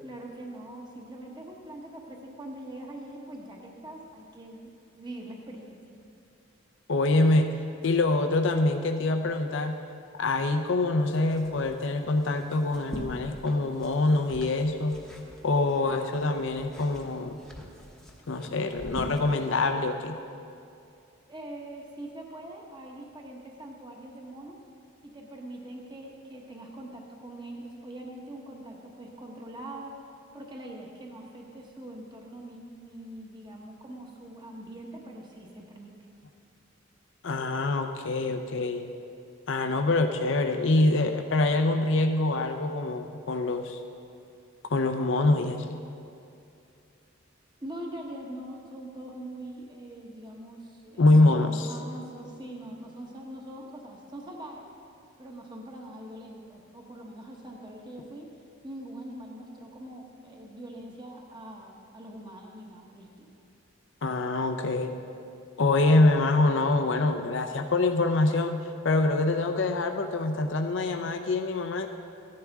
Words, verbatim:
Claro que no, simplemente es el plan que te ofrece cuando llegues allí, pues ya que estás, hay que vivir la experiencia. Óyeme, y lo otro también que te iba a preguntar, hay como, no sé, poder tener contacto con animales como monos y eso, o eso también es como, no sé, no recomendable o qué. Eh, sí se puede, hay diferentes santuarios de monos y te permiten que, que tengas contacto con ellos. Obviamente un contacto pues controlado, porque la idea es que no afecte su entorno ni, ni digamos como su ambiente, pero sí se permite. Ah, ok, ok. Ah, no, pero chévere. ¿Y de- pero hay algún riesgo o algo como con los, con los monos y eso? No, en realidad no, son todos muy, eh, digamos, Muy eh, monos. mansos, sí, no, no son, sal- no son, o sea, son salvajes, pero no son para nada violentos. O por lo menos al santuario al que yo fui, ningún animal mostró como eh, violencia a, a los humanos ni nada por el estilo. Ah, ok. Óyeme, majo, no, bueno, gracias por la información, pero creo que te tengo que dejar porque me está entrando una llamada aquí de mi mamá.